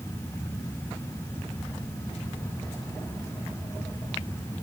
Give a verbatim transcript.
(no speech)